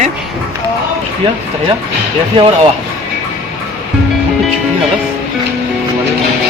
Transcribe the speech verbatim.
فيها افتحيها، هي فيها ورقة واحدة، ممكن تشوفيها بس.